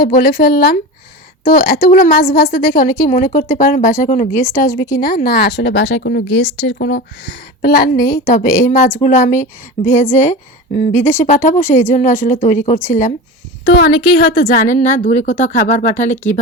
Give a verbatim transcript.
বলে ফেললাম। তো এতগুলো মাছ ভাজতে দেখে অনেকেই মনে করতে পারেন বাসায় কোনো গেস্ট আসবে কি না। না, আসলে বাসায় কোনো গেস্টের কোনো প্ল্যান নেই। তবে এই মাছগুলো আমি ভেজে বিদেশে পাঠাবো, সেই জন্য আসলে তৈরি করছিলাম। তো অনেকেই হয়তো জানেন না দূরে কোথাও খাবার পাঠালে কীভাবে